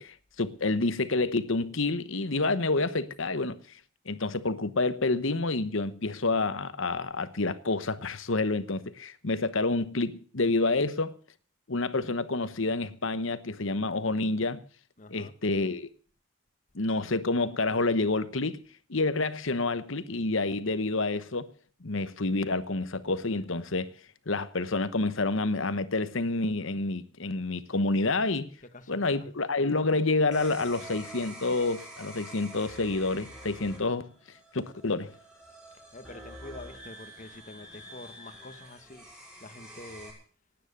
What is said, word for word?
Su- Él dice que le quitó un kill y dijo, ay, me voy a fecar. Y bueno, entonces por culpa de él perdimos y yo empiezo a, a- a tirar cosas para el suelo. Entonces me sacaron un clip debido a eso. Una persona conocida en España que se llama Ojo Ninja, Ajá. este, no sé cómo carajo le llegó el clic y él reaccionó al clic y de ahí debido a eso me fui viral con esa cosa y entonces las personas comenzaron a, me- a meterse en mi, en mi, en mi comunidad y Qué bueno, ahí, casualidad. ahí logré llegar a, la- a los seiscientos a los seiscientos seguidores, seiscientos suscriptores. Eh, pero ten cuidado, ¿viste? Porque si te metes por más cosas así, la gente